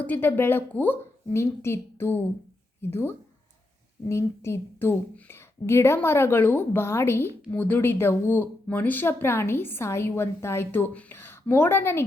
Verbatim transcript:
ಹೋಗುತ್ತಿದ್ದ ಬೆಳಕು ನಿಂತಿತ್ತು. ಇದು ನಿಂತಿತ್ತು. ಗಿಡ ಮರಗಳು ಬಾಡಿ ಮುದುಡಿದವು. ಮನುಷ್ಯ ಪ್ರಾಣಿ ಸಾಯುವಂತಾಯಿತು. ಮೋಡ ನನಗೆ